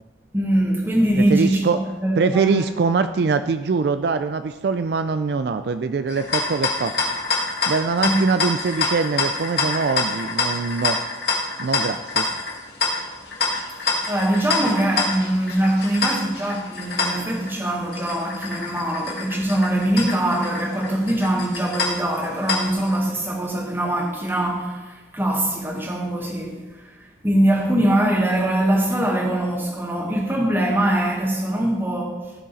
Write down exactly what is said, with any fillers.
Mm, quindi dici Preferisco, per forza. preferisco, Martina, ti giuro, dare una pistola in mano a un neonato e vedere l'effetto che fa. Dare una macchina ad un sedicenne per come sono oggi, no, no, no, grazie. Allora, diciamo che mm, in alcuni casi già mm, in effetti ce l'hanno già la macchina in mano, perché ci sono le minicar che a quattordici anni già puoi guidare, però non sono la stessa cosa di una macchina classica, diciamo così. Quindi alcuni magari le regole della strada le conoscono. Il problema è che sono un po'